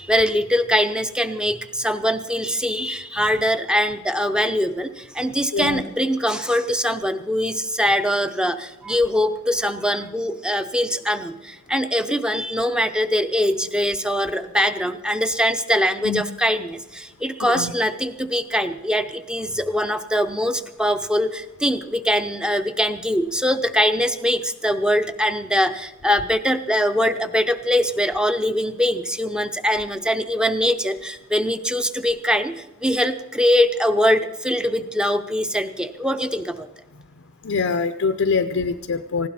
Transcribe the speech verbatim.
where a little kindness can make someone feel seen, harder, and uh, valuable. And this can bring comfort to someone who is sad, or uh, give hope to someone who uh, feels alone. And everyone, no matter their age, race, or background, understands the language of kindness. It costs nothing to be kind, yet it is one of the most powerful thing we can uh, we can give. So the kindness makes the world and uh, a better uh, world a better place, where all living beings, humans, animals, and even nature, when we choose to be kind, we help create a world filled with love, peace, and care. What do you think about that? Yeah, I totally agree with your point.